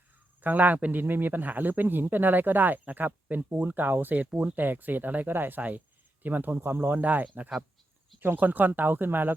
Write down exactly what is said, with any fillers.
ข้างล่างเป็นดินไม่มีปัญหาหรือเป็นหินเป็นอะไรก็ได้นะครับเป็นปูนเก่าเศษปูนแตกเศษอะไรก็ได้ใส่ที่มันทนความร้อนได้นะครับช่วงค่อนๆเตาขึ้นมาแล้ว